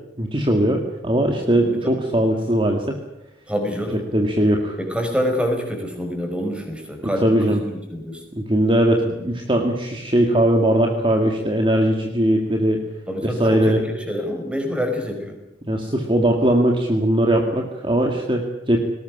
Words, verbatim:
Müthiş oluyor. Ama işte E çok tabii. sağlıksız maalesef. Tabii Yapacak canım. da bir şey yok. E kaç tane kahve tüketiyorsun o günlerde onu düşün işte. E, tabii Kalbini hızlı canım. bitirebiliyorsun. Günde evet üç tane üç şey kahve, bardak kahve, işte enerji içecekleri Tabii tabii çok vesaire. tehlikeli şeyler ama mecbur herkes yapıyor. Yani sırf odaklanmak için bunları yapmak, ama işte